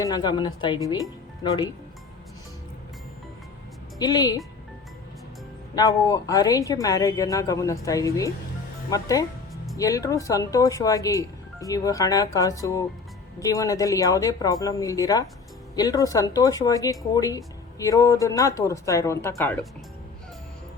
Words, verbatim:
ನಾವು ಗಮನಿಸ್ತಾ ಇದ್ದೀವಿ ನೋಡಿ. ಇಲ್ಲಿ ನಾವು ಅರೇಂಜ್ ಮ್ಯಾರೇಜನ್ನು ಗಮನಿಸ್ತಾ ಇದ್ದೀವಿ. ಮತ್ತು ಎಲ್ಲರೂ ಸಂತೋಷವಾಗಿ ಇವು ಹಣಕಾಸು ಜೀವನದಲ್ಲಿ ಯಾವುದೇ ಪ್ರಾಬ್ಲಮ್ ಇಲ್ದಿರ ಎಲ್ಲರೂ ಸಂತೋಷವಾಗಿ ಕೂಡಿ ಇರೋದನ್ನು ತೋರಿಸ್ತಾ ಇರುವಂಥ ಕಾರ್ಡು.